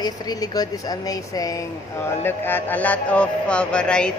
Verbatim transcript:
It's really good, it's amazing. Uh, look at a lot of uh, variety.